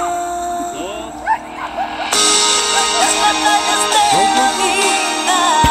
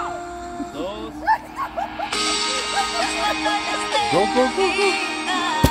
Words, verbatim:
So. Go, go, go, go.